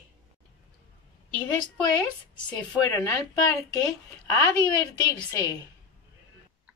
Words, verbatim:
Y después se fueron al parque a divertirse.